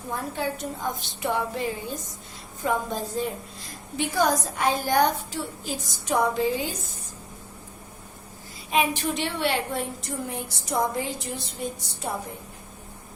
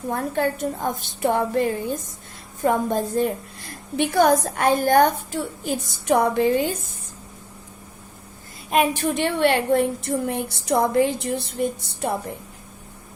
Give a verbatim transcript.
one carton of strawberries from bazaar because I love to eat strawberries. And today we are going to make strawberry juice with strawberry.